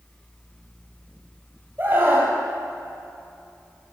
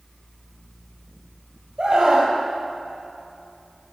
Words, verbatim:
(no speech)